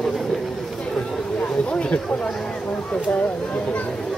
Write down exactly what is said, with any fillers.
すごいいい子だね、本当だよね。